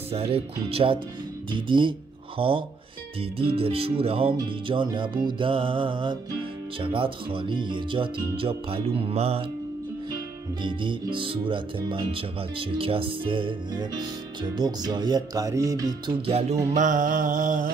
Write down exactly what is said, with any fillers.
سر کوچت دیدی ها، دیدی دلشوره هام بیجا نبودن، چقدر خالی جات اینجا پلو من، دیدی صورت من چقدر شکسته که بغضای غریبی تو گلو من.